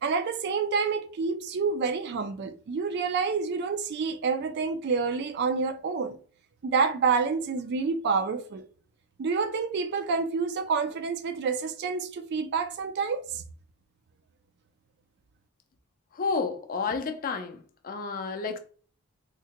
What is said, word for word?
And at the same time, it keeps you very humble. You realize you don't see everything clearly on your own. That balance is really powerful. Do you think people confuse the confidence with resistance to feedback sometimes? Oh, all the time. Uh, like